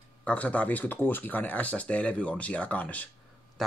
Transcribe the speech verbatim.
kaksisataaviisikymmentäkuusi gigan S S D-levy on siellä kans.